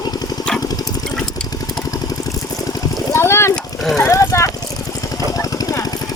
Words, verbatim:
Lalan. Halo, Pak.